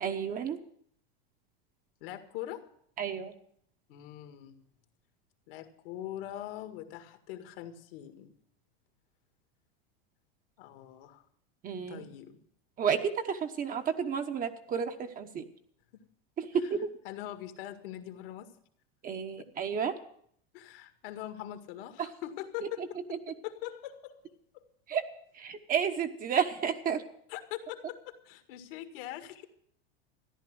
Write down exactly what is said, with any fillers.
ايوه. لاعب كورة. ايوه. مم. لاعب كورة وتحت الخمسين. اه امم طيب، واكيد تحت الخمسين، اعتقد معظم لعيبه الكوره تحت الخمسين. هل هو بيشتغل في النادي بره مصر؟ إيه ايوه. هل هو محمد صلاح؟ ايه يا ستي ده؟ مش هيك يا أخي.